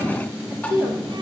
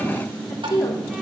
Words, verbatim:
Kecil.